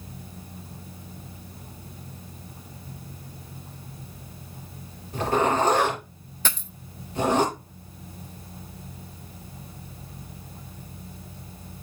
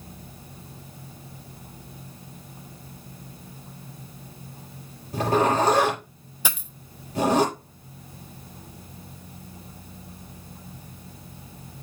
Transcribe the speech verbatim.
(no speech)